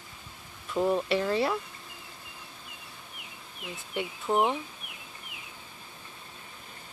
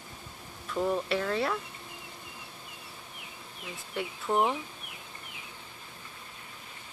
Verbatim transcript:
pool area. Nice big pool.